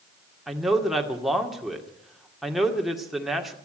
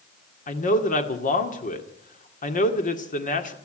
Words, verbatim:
I know that I belong to it. I know that it's the natural